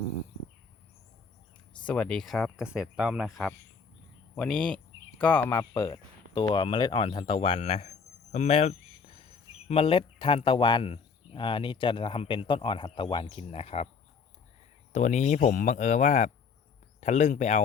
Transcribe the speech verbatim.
สวัสดีครับเกษตรต้อมนะครับวันนี้ก็มาเปิดตัวเมล็ดอ่อนทานตะวันนะเมล็ดเมล็ดทานตะวันอ่านี่จะทำเป็นต้นอ่อนทานตะวันกินนะครับตัวนี้ผมบังเอิญว่าทะลึ่งไปเอา